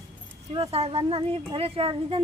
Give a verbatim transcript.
शिवसाहेबांना मी बरेच वेळा निवेदन